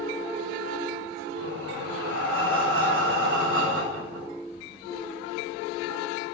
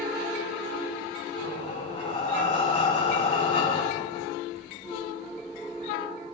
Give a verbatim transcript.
(no speech)